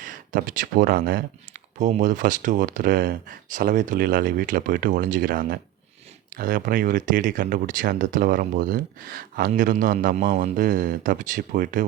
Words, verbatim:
தப்பிச்சு போகிறாங்க. போகும்போது ஃபஸ்ட்டு ஒருத்தர் சலவை தொழிலாளி வீட்டில் போயிட்டு ஒளிஞ்சிக்கிறாங்க. அதுக்கப்புறம் இவர் தேடி கண்டுபிடிச்சி அந்த இடத்துல வரும்போது அங்கேருந்தும் அந்த அம்மா வந்து தப்பிச்சு போயிட்டு